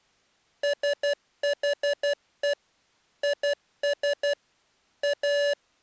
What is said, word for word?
(no speech)